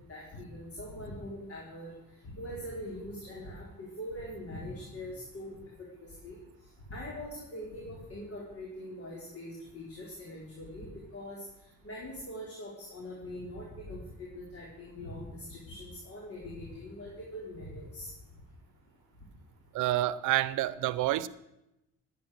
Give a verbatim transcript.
that even someone who ever who has ever used an app before and managed their store effortlessly. I am also thinking of incorporating voice based features eventually because many small shops owner may not be comfortable typing long descriptions or navigating multiple menus. Uh, and the voice